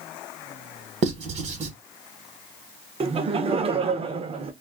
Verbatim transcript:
(no speech)